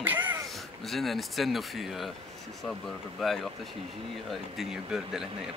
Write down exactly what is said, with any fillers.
مازلنا نستنوا في في صابر الرباعي وقتاش يجي. هاي الدنيا باردة لهنايا